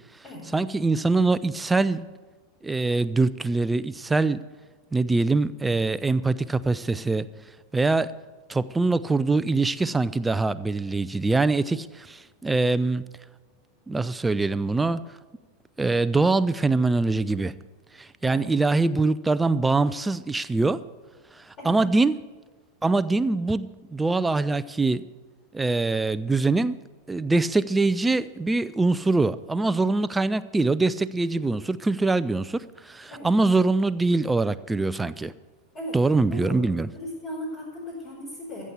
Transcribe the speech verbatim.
Evet. Sanki insanın o içsel e, dürtüleri, içsel ne diyelim e, empati kapasitesi veya toplumla kurduğu ilişki sanki daha belirleyiciydi. Yani etik e, nasıl söyleyelim bunu? E, doğal bir fenomenoloji gibi. Yani ilahi buyruklardan bağımsız işliyor. Ama din, ama din bu doğal ahlaki e, düzenin destekleyici bir unsuru. Ama zorunlu kaynak değil. O destekleyici bir unsur, kültürel bir unsur. Ama zorunlu değil olarak görüyor sanki. Evet. Doğru mu biliyorum, bilmiyorum. Hristiyanlık hakkında kendisi de